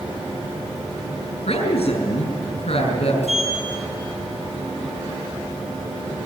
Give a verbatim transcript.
Crimson Dragon.